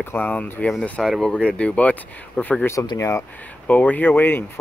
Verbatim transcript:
clowns. We haven't decided what we're gonna do, but we'll figure something out. But we're here waiting for